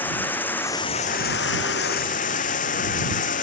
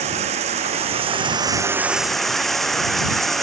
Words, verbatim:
(no speech)